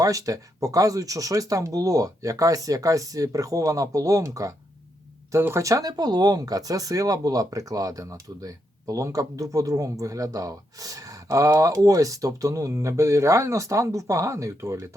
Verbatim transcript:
Бачите, показують, що щось там було, якась, якась прихована поломка. Та, хоча не поломка, це сила була прикладена туди. Поломка по-другому виглядала. А, ось, тобто, ну, реально стан був поганий у того літака.